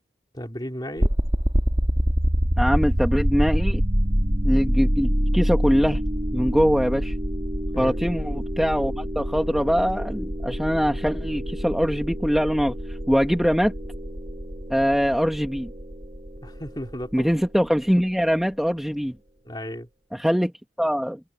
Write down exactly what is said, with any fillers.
تبريد مائي. اعمل تبريد مائي للكيسه كلها من جوه يا باشا، خراطيم وبتاع وماده خضراء بقى، عشان انا هخلي الكيسه الار جي بي كلها لونها اخضر، واجيب رامات ار جي بي ده طب. ميتين وستة وخمسين جيجا رامات ار جي بي. ايوه. اخلي الكيسه